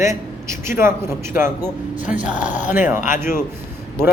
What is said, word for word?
춥지도 않고 덥지도 않고 선선해요. 아주